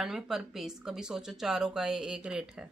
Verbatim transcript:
पर पीस। कभी सोचो चारों का एक रेट है।